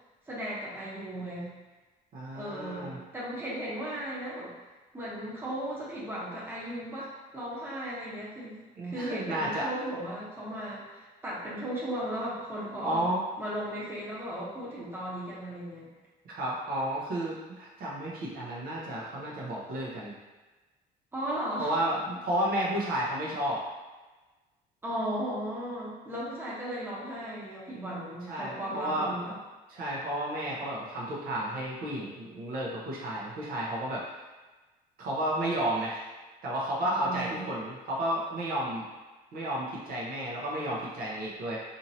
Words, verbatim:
แสดงกับไอยูไงอ่เออาแต่ผมเห็นเห็นว่าอะไรนะแบบเหมือนเขาจะผิดหวังกับไอยูปะร้องไห้อะไรเงี้ยคือคือเห็นเป็น่านจะช่วงที่บอกว่าเขามาตัดเป็นช่วงๆแล้วแบบคนก็อ๋อมาลงในเฟซแล้วก็บอกว่าพูดถึงตอนนี้กันอะไรเงี้ยครับอ๋อคือถ้าจำไม่ผิดอันนั้นน่าจะเขาน่าจะบอกเลิกกันอ๋อเหรอเพราะว่าเพราะว่าแม่ผู้ชายเขาไม่ชอบอ๋อแล้วผู้ชายก็เลยร้องไห้แล้วผิดหวังใช่กับความเพราะว่ารักนี้ปะใช่เพราะว่าแม่เขาแบบทำทุกทางให้ผู้หญิงเลิกกับผู้ชายผู้ชายเขาก็แบบเขาก็ไม่ยอมไงแต่ว่าเขาก็เอาอืใจทุกคนมเขาก็ไม่ยอมไม่ยอมผิดใจแม่แล้วก็ไม่ยอมผิดใจเอกด้วย